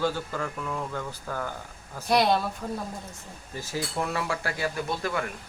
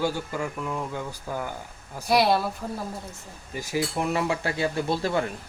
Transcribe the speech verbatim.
যোগাযোগ করার কোনো ব্যবস্থা আছে? হ্যাঁ, আমার ফোন নাম্বার আছে। সেই ফোন নাম্বারটা কি আপনি বলতে পারেন?